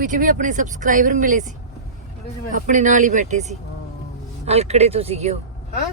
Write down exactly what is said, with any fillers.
ਵਿੱਚ ਵੀ ਆਪਣੇ ਸਬਸਕ੍ਰਾਈਬਰ ਮਿਲੇ ਸੀ, ਆਪਣੇ ਨਾਲ ਹੀ ਬੈਠੇ ਸੀ। ਹਲਕੜੇ ਤੋਂ ਸੀਗੇ ਉਹ। ਹਾਂ